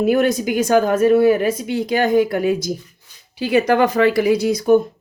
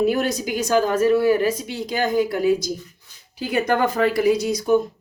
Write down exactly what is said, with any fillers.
New recipe के साथ हाजिर हुए। रेसिपी क्या है? कलेजी। ठीक है, तवा फ्राई कलेजी, इसको